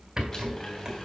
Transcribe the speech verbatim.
(no speech)